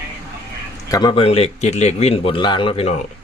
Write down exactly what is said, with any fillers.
กลับมาเบิ่งเลขจิตเลขวินบนล่างเนาะพี่น้อง